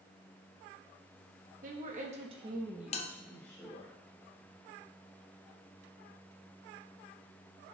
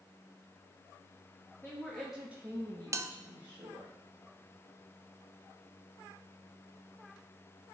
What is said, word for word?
They were entertaining you, to be sure.